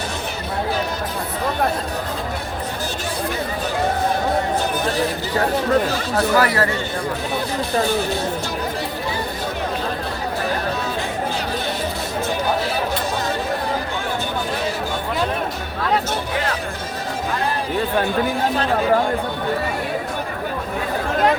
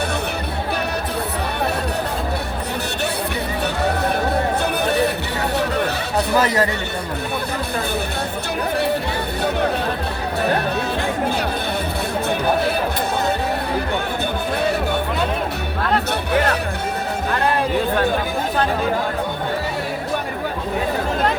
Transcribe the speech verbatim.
Asma yani tamam. ये संतरी